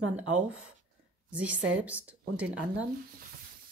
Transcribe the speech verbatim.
man auf sich selbst und den anderen?